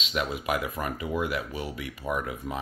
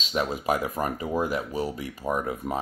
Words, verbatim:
that was by the front door that will be part of my